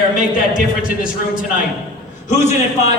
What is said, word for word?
Make that difference in this room tonight. Who's in at five?